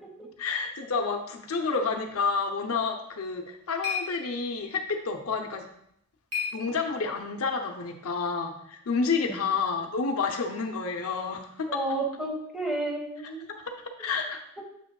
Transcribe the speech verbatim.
진짜 막 북쪽으로 가니까 워낙 그 땅들이 햇빛도 없고 하니까 농작물이 안 자라다 보니까 음식이 다 너무 맛이 없는 거예요. 어, 어떡해.